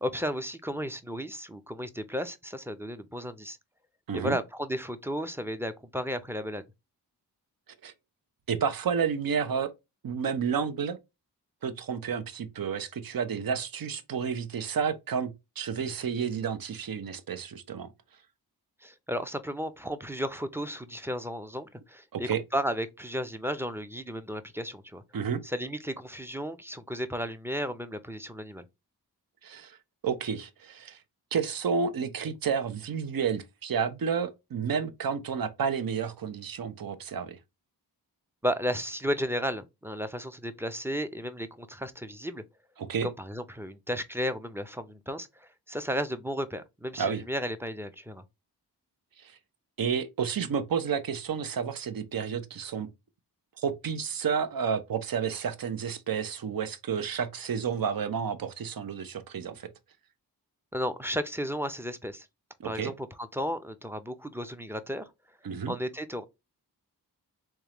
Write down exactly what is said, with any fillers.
Observe aussi comment ils se nourrissent ou comment ils se déplacent, ça, ça va donner de bons indices. Et voilà, Mmh. prends des photos, ça va aider à comparer après la balade. Et parfois la lumière, heu, ou même l'angle peut tromper un petit peu. Est-ce que tu as des astuces pour éviter ça quand je vais essayer d'identifier une espèce justement? Alors simplement, prends plusieurs photos sous différents an angles et OK. compare avec plusieurs images dans le guide ou même dans l'application, tu vois? Mmh. Ça limite les confusions qui sont causées par la lumière ou même la position de l'animal. OK. Quels sont les critères visuels fiables, même quand on n'a pas les meilleures conditions pour observer? Bah, la silhouette générale, hein, la façon de se déplacer et même les contrastes visibles, comme OK. par exemple une tache claire ou même la forme d'une pince, ça, ça reste de bons repères, même si Ah la oui. lumière, elle est pas idéale, tu verras. Et aussi, je me pose la question de savoir s'il y a des périodes qui sont propices, heu, pour observer certaines espèces ou est-ce que chaque saison va vraiment apporter son lot de surprises, en fait? Non, non, chaque saison a ses espèces. Par OK. exemple, au printemps, tu auras beaucoup d'oiseaux migrateurs. En Mmh. été, tu